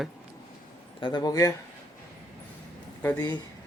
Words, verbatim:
आता बघूया कधी